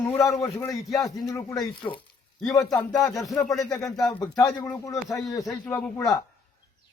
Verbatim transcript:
ನೂರಾರು ವರ್ಷಗಳ ಇತಿಹಾಸದಿಂದಲೂ ಕೂಡ ಇತ್ತು. ಇವತ್ತು ಅಂತಹ ದರ್ಶನ ಪಡೆಯತಕ್ಕಂಥ ಭಕ್ತಾದಿಗಳು ಕೂಡ ಸಹಿತವಾಗೂ ಕೂಡ